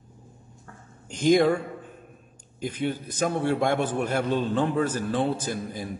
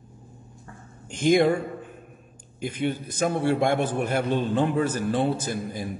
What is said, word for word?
Here, if you, some of your Bibles will have little numbers and notes and, and